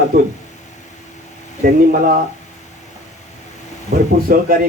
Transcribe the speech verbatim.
त्यांनी मला भरपूर सहकार्य